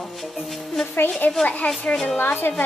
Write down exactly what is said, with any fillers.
I'm afraid Evelette has heard a lot of